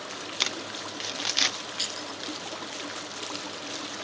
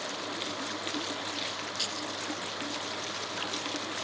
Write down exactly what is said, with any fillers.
(no speech)